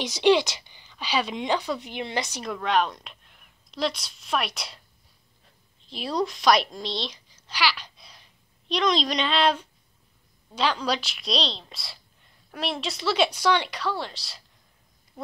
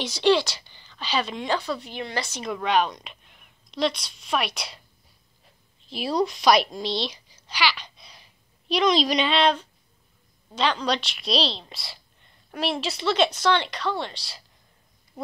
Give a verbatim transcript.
is it. I have enough of your messing around. Let's fight. You fight me? Ha! You don't even have that much games. I mean, just look at Sonic Colors.